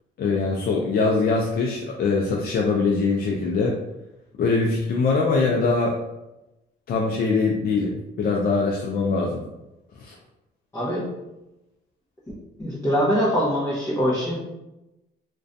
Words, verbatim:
E, yani so yaz yaz kış e, satış yapabileceğim şekilde. Böyle bir fikrim var ama yani daha tam şey değil, değilim. Biraz daha araştırmam lazım. Abi beraber yapalım o işi, o işi.